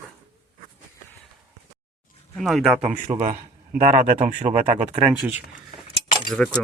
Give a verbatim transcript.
No i da tą śrubę, da radę tą śrubę tak odkręcić zwykłym